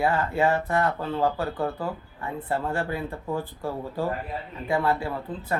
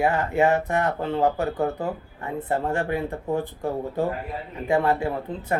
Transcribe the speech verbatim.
या याचा आपण वापर करतो आणि समाजापर्यंत पोहोच होतो आणि त्या माध्यमातून चांगलं